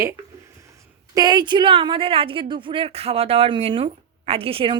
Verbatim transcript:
তো এই ছিল আমাদের আজকে দুপুরের খাওয়া দাওয়ার মেনু। আজকে সেরকম